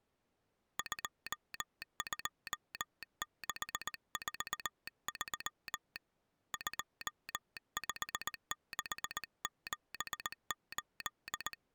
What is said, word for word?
(no speech)